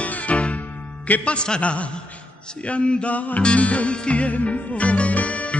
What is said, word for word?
¿Qué pasará si andando el tiempo